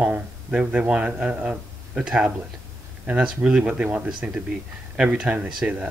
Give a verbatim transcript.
phone. They, they want a, a, a tablet. And that's really what they want this thing to be every time they say that.